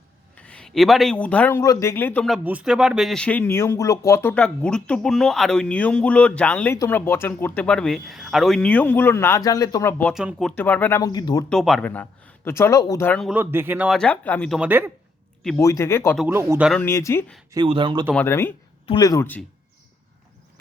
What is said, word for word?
এবার এই উদাহরণগুলো দেখলেই তোমরা বুঝতে পারবে যে সেই নিয়মগুলো কতটা গুরুত্বপূর্ণ, আর ওই নিয়মগুলো জানলেই তোমরা বচন করতে পারবে, আর ওই নিয়মগুলো না জানলে তোমরা বচন করতে পারবে না এবং কি ধরতেও পারবে না। তো চলো উদাহরণগুলো দেখে নেওয়া যাক। আমি তোমাদের একটি বই থেকে কতগুলো উদাহরণ নিয়েছি, সেই উদাহরণগুলো তোমাদের আমি তুলে ধরছি।